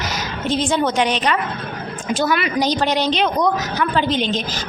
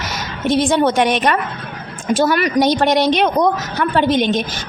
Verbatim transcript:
Revision होता रहेगा। जो हम नहीं पढ़े रहेंगे वो हम पढ़ भी लेंगे।